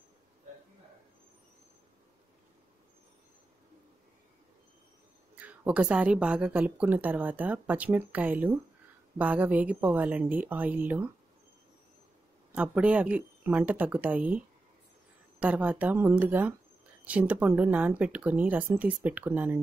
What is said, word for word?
ఒకసారి బాగా కలుపుకున్న తర్వాత పచ్చిమిరపకాయలు బాగా వేగిపోవాలండి ఆయిల్లో. అప్పుడే అవి మంట తగ్గుతాయి. తర్వాత ముందుగా చింతపండు నానబెట్టుకొని రసం తీసి పెట్టుకున్నానండి.